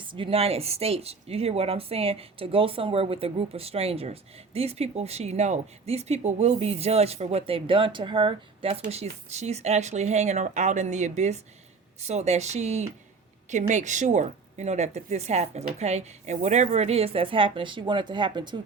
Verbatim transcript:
United States. You hear what I'm saying? To go somewhere with a group of strangers. These people she know. These people will be judged for what they've done to her. That's what she's she's actually hanging out in the abyss so that she can make sure, you know, that, that this happens, okay? And whatever it is that's happening, she wanted to happen two